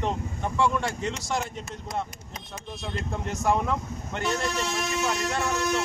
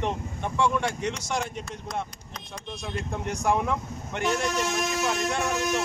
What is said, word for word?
తప్పకుండా గెలుస్తారని చెప్పేసి కూడా మేము సంతోషం వ్యక్తం చేస్తా ఉన్నాం. మరి ఏదైతే మంచి రిజర్వర్ ఉందో